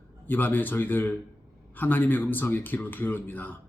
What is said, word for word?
이 밤에 저희들 하나님의 음성에 귀를 기울입니다.